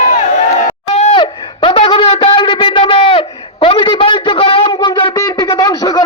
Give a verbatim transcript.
তথাকথিত চাল ডিপির নামে কমিটি বাণিজ্য করে রামগঞ্জের বিএনপিকে ধ্বংস করে।